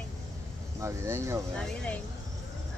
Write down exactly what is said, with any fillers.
Navideño, ¿verdad? Navideño.